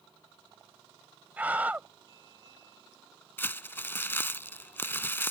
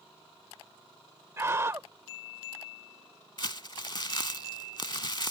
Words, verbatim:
(no speech)